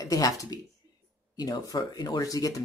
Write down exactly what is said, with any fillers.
they have to be, you know, for in order to get them